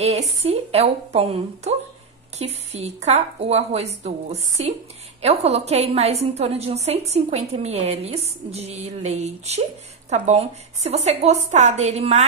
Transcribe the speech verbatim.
esse é o ponto que fica o arroz doce. Eu coloquei mais em torno de uns cento e cinquenta mililitros de leite, tá bom? Se você gostar dele mais